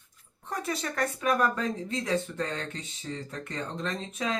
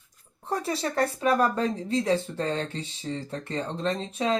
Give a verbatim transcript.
Chociaż jakaś sprawa będzie, widać tutaj jakieś takie ograniczenia.